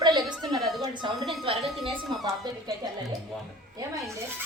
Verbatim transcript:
ఇప్పుడే లెగుస్తున్నారు. అదిగోండి సౌండ్. నేను త్వరగా తినేసి మా బాబు దగ్గరికి అయితే వెళ్ళాలి. ఏమైంది?